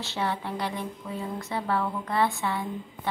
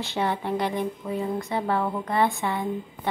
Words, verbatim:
siya, tanggalin po yung sabaw, hugasan.